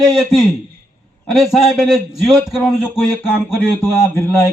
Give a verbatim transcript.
હતી અને સાહેબ એને જીવત કરવાનું જો કોઈ એક કામ કર્યું હતું આ બિરલાએ